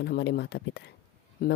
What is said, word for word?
हमारे माता पिता हैं। मैं